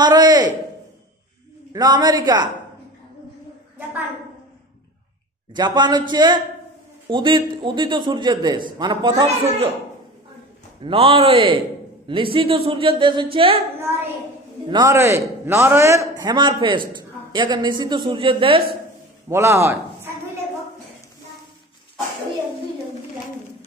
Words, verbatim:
Norway, no America, Japan. Japan হচ্ছে উদিত উদিত সূর্যের দেশ মানে প্রথম সূর্য নরওয়ে নিশিত সূর্যের দেশ হচ্ছে নরওয়ে নরওয়ের হ্যামারফেস্ট একে নিশিত সূর্যের দেশ বলা হয়।